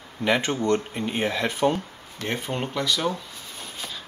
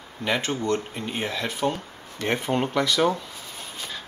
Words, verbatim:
natural wood in ear headphone. The headphone look like so.